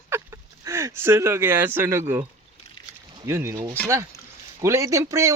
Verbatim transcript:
Sunog kaya sunog oh. Yun, minuus na. Kulay itim pre.